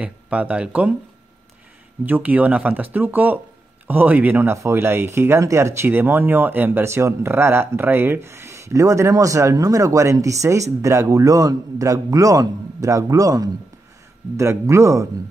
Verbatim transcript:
Espadalcón, Yuki-Onna Fantastruco. Hoy viene una foil ahí, Gigante Archidemonio en versión rara, rare. Luego tenemos al número cuarenta y seis, Dragulón, Draglón, Draglón, Draglón.